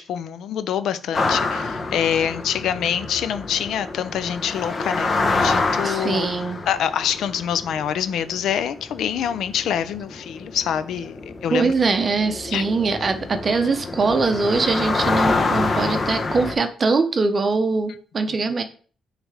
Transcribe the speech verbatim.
tipo, o mundo mudou bastante. É, antigamente não tinha tanta gente louca, né? Como dito, Sim. a- a- acho que um dos meus maiores medos é que alguém realmente leve meu filho, sabe? Eu lembro. Pois é, sim. A- Até as escolas hoje a gente não, não pode até confiar tanto igual antigamente.